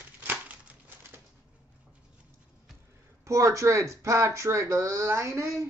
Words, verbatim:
Portraits, Patrick Laine.